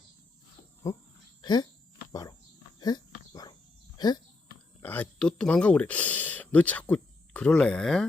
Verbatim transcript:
어? 해? 말어. 해? 말어. 해? 아이, 또, 또 망가고 그래. 너 자꾸 그럴래?